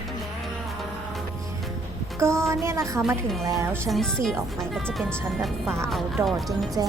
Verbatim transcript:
ก็เนี่ยนะคะมาถึงแล้วชั้นสี่ออกไปก็จะเป็นชั้นดัดฟ้าเอาท์ดอร์แจ้ง